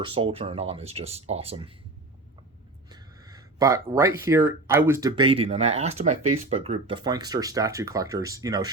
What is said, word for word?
soldiering on is just awesome. But right here, I was debating, and I asked in my Facebook group, the Flankster Statue Collectors, you know,